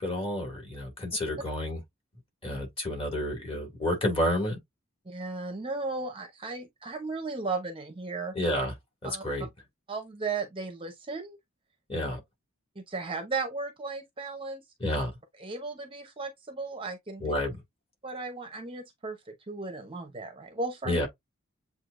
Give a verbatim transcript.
at all or, you know, consider going, uh, to another, uh, work environment? Yeah, no, I I I'm really loving it here. Yeah, that's Uh, great. love that they listen Yeah, you to have that work-life balance. yeah, I'm able to be flexible. I can pick right. what I want. I mean, it's perfect. Who wouldn't love that, right? Well, for me, Yeah,